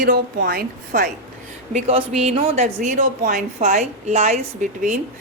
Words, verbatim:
zero point five, because we know that zero point five lies between